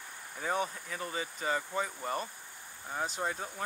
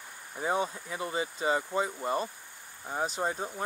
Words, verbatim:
And they all handled it uh, quite well. Uh, so I don't want